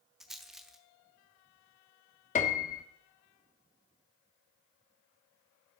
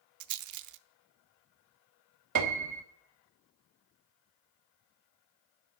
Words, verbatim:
(no speech)